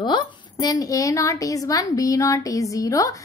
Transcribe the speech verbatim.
then A naught is one, B naught is zero.